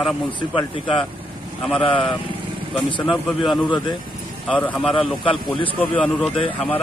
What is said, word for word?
हमारा म्यूनसिपालिटी का हमारा कमिश्नर को भी अनुरोध है और हमारा लोकल पुलिस को भी अनुरोध है। हमारा